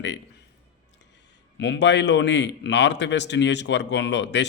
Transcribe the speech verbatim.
ముంబైలోని north west నియోజకవర్గంలో దేశ